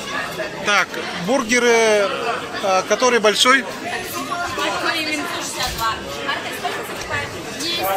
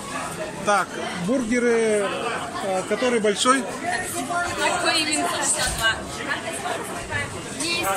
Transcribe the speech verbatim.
Так, бургеры, который большой?